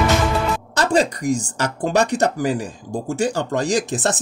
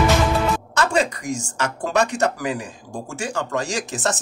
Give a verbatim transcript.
Après crise à combat qui t'a mené, beaucoup d'employés qui ça